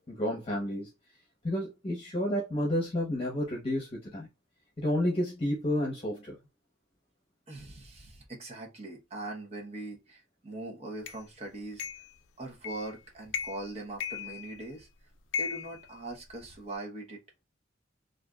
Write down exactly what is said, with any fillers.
grown families because it shows that mother's love never reduces with time. It only gets deeper and softer. Exactly. And when we move away from studies or work and call them after many days, they do not ask us why we did.